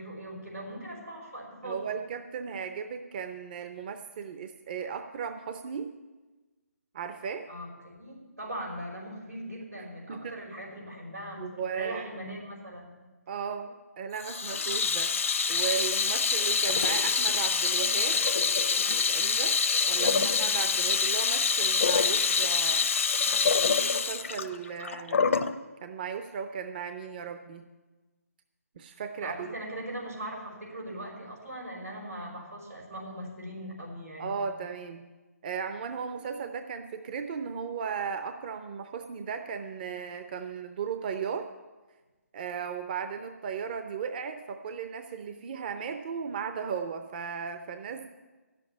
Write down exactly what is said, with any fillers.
وكده، وممكن اسمعه في وقت هو فاضي. الكابتن هيعجبك، كان الممثل اس- آه، اكرم حسني، عارفاه؟ اه اوكي طبعا، ده دمه خفيف جدا، من اكتر الحاجات اللي بحبها و مسلسل ريح المنام مثلا. اه لا ما سمعتوش ده. والممثل اللي كان معاه احمد عبد الوهاب تقريبا، ولا محمد عبد الوهاب، اللي هو مثل مع يسرا في مسلسل، آم، كان مع يسرا وكان مع مين يا ربي، مش فاكرة آه، قوي. بصي انا كده كده مش هعرف افتكره دلوقتي اصلا، لان انا ما بحفظش اسماء ممثلين قوي يعني. اه تمام. آه، عموما هو المسلسل ده كان فكرته ان هو اكرم حسني ده كان آه، كان دوره طيار. آه، وبعدين الطيارة دي وقعت، فكل الناس اللي فيها ماتوا ما عدا هو ف... فالناس